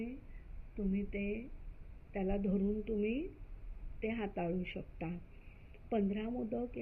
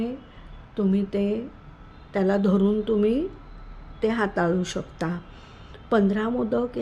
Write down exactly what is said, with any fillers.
तुम्ही ते त्याला धरून तुम्ही ते हाताळू शकता. पंधरा मोदक